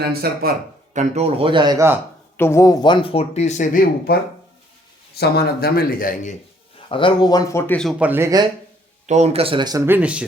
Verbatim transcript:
Answer पर control हो जाएगा तो वो एक सौ चालीस से भी ऊपर समान अध्ययन में ले जाएंगे। अगर वो एक सौ चालीस से ऊपर ले गए तो उनका सिलेक्शन भी निश्चित